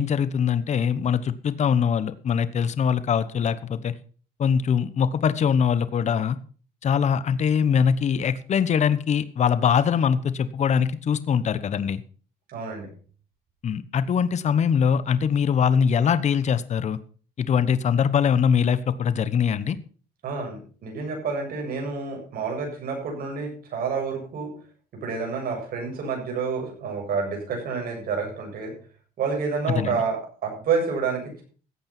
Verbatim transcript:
ఏం జరుగుతుందంటే, మన చుట్టూతా ఉన్నవాళ్ళు, మనకు తెలిసిన వాళ్ళు కావచ్చు, లేకపోతే కొంచెం ముఖపరిచయం ఉన్నవాళ్ళు కూడా చాలా అంటే మనకి ఎక్స్‌ప్లెయిన్ చేయడానికి, వాళ్ళ బాధను మనతో చెప్పుకోవడానికి చూస్తూ ఉంటారు కదండీ! అవునండి. హ్మ్. అటువంటి సమయంలో అంటే మీరు వాళ్ళని ఎలా డీల్ చేస్తారు? ఇటువంటి సందర్భాలేమన్నా మీ లైఫ్‌లో కూడా జరిగినాయా అండి? ఆ! నిజం చెప్పాలంటే నేను మామూలుగా చిన్నప్పటి నుండి చాలా వరకు ఇప్పుడేదన్నా నా ఫ్రెండ్స్ మధ్యలో ఆహ్, ఒక డిస్కషన్ అనేది జరుగుతుంటే, వాళ్ళకేదన్నా ఒక అదేనండి. అడ్వైస్ ఇవ్వడానికి